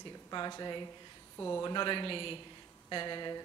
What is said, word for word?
of Barget for not only uh,